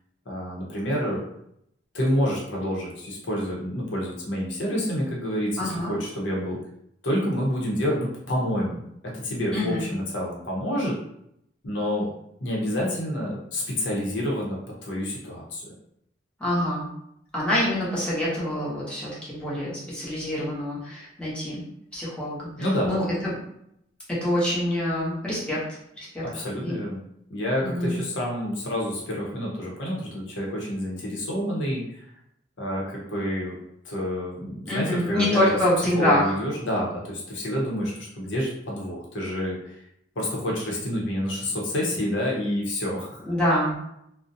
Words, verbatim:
А, например, ты можешь продолжить использовать, ну, пользоваться моими сервисами, как говорится, если Ага. хочешь, чтобы я был. Только мы будем делать, ну, п по-моему. Это тебе в Мгм. общем и целом поможет, но не обязательно специализировано под твою ситуацию. Ага. Она именно посоветовала вот всё-таки более специализированного найти психолога. Ну Ну, да-да-да. это это очень, э, респект респект. Абсолютно И верно. Я как-то Мгм. еще сам сразу с первых минут тоже понял, то что этот человек очень заинтересованный. А, как бы вот, э, знаете, вот Мгм. когда Не первый раз только к в психологу деньгах. идешь, да да, то есть ты всегда думаешь, то что где же подвох? Ты же просто хочешь растянуть меня на шестьсот сессий, да, и всё. Да.